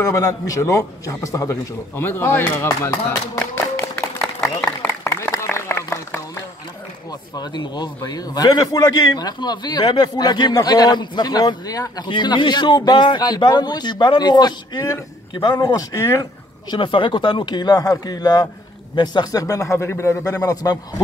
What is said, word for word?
רבנן, מי שלא, שיחפש את החברים שלו. עומד רבי הרב מלכה. עומד רבי הרב מלכה, אומר, אנחנו פה הספרדים רוב בעיר. ומפולגים. ואנחנו אוויר. ומפולגים, נכון, נכון. כי מישהו בא, קיבל לנו ראש עיר, קיבל לנו ראש עיר, שמפרק אותנו קהילה אחר קהילה, מסכסך בין החברים ביניהם עצמם.